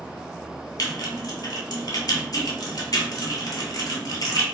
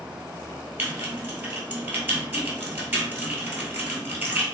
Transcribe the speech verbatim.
(no speech)